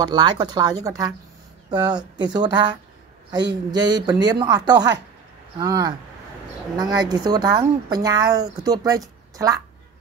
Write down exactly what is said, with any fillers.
còn lái còn chào chứ còn thang cái số tha hay dây phần niêm nó auto hay à năng ngày cái số tháng bên nhà cái tuột play chả